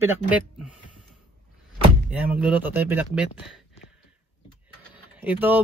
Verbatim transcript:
pinakbet. Yan, magluluto tayo pinakbet. Ito